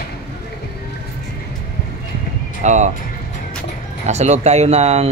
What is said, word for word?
Oh. Nasa loob tayo ng